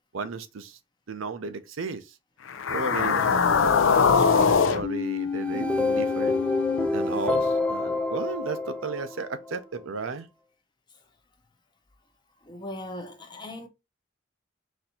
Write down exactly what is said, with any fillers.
want us to s- to know that exists. Probably probably that they think different than us, and well, that's totally accept- acceptable, right? Well, I